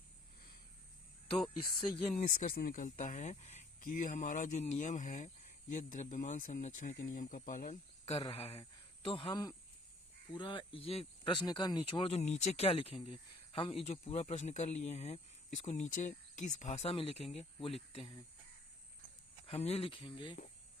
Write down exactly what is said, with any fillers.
तो इससे ये निष्कर्ष निकलता है कि हमारा जो नियम है ये द्रव्यमान संरक्षण के नियम का पालन कर रहा है। तो हम पूरा ये प्रश्न का निचोड़ जो नीचे क्या लिखेंगे, हम ये जो पूरा प्रश्न कर लिए हैं इसको नीचे किस भाषा में लिखेंगे वो लिखते हैं। हम ये लिखेंगे